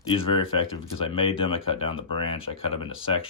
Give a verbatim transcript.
These are very effective because I made them, I cut down the branch, I cut them into sections.